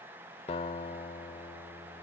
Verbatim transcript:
(no speech)